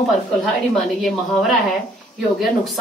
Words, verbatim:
पर कुल्हाड़ी माने ये मुहावरा है, ये हो गया नुकसान।